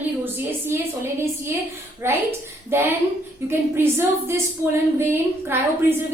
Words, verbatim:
C A C A, Solane C A, right? Then you can preserve this pollen grain, cryopreservation.